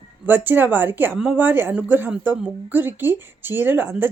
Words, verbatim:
వచ్చిన వారికి అమ్మవారి అనుగ్రహంతో ముగ్గురికి చీరలు అంద